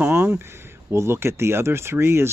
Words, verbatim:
song. We'll look at the other three as